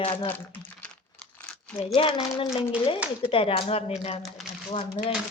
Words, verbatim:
തരാമെന്ന് പറഞ്ഞു. വരികയാണെന്നുണ്ടെങ്കിൽ ഇത് തരാമെന്ന് പറഞ്ഞിട്ടുണ്ടായിരുന്നു. അപ്പോൾ വന്ന് കഴിഞ്ഞിട്ട്